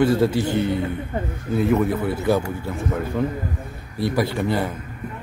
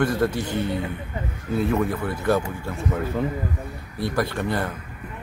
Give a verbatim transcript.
Δεν τα τύχη είναι γίγο διαφορετικά από ό,τι ήταν στο παρελθόν. Δεν υπάρχει καμιά